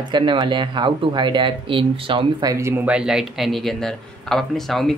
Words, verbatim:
करने वाले हैं how to hide app in Xiaomi five G mobile light any के अंदर। आप अपने Xiaomi